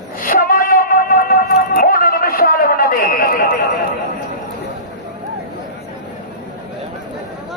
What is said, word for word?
సమయం మూడు నిమిషాలు ఉన్నది.